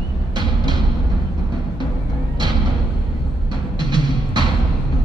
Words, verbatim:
(no speech)